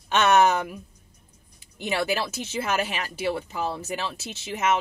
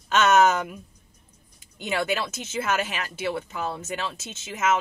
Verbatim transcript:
Um, you know, they don't teach you how to ha- deal with problems. They don't teach you how